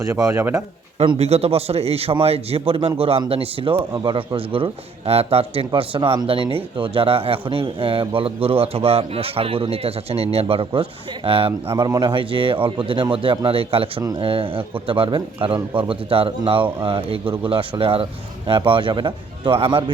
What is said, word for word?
খুঁজে পাওয়া যাবে না, কারণ বিগত বছরে এই সময় যে পরিমাণ গরু আমদানি ছিল বর্ডার ক্রস গরুর তার টেন পার্সেন্টও আমদানি নেই। তো যারা এখনই বলদ গরু অথবা ষাঁড় গরু নিতে চাচ্ছেন ইন্ডিয়ান বর্ডার ক্রস, আমার মনে হয় যে অল্প দিনের মধ্যে আপনার এই কালেকশন করতে পারবেন, কারণ পরবর্তীতে আর নাও এই গরুগুলো আসলে আর পাওয়া যাবে না। তো আমার